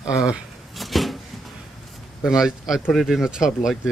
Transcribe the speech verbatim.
uh, then I, I put it in a tub like this.